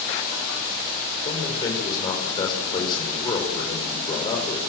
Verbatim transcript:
Some may think it is not the best place in the world for him to be brought up in,